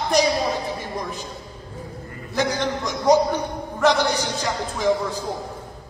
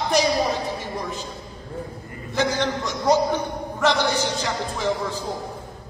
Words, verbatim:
They wanted to be worshipped. Let me, let me put Revelation chapter twelve, verse four.